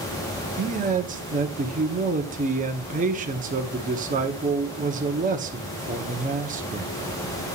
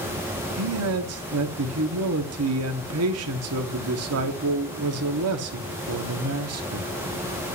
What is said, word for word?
He adds that the humility and patience of the disciple was a lesson for the master.